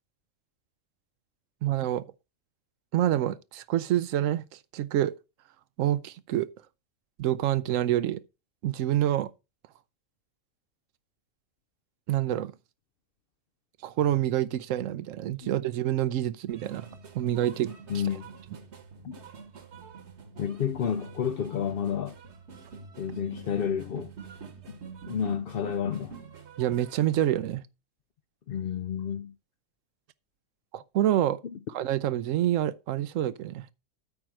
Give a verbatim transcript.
まあ、でもまあ、でも少しずつよね、結局大きくドカンってなるより、自分の、なんだろう、心を磨いていきたいなみたいな、じあと自分の技術みたいなを磨いていきたい。うん。で結構な心とかはまだ全然鍛えられる方。まあ、課題はあるんだ。いや、めちゃめちゃあるよね。うーん。心、課題多分全員あり、ありそうだけどね。